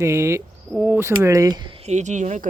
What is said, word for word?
ਤੇ ਉਸ ਵੇਲੇ ਇਹ ਚੀਜ਼ ਉਹਨੇ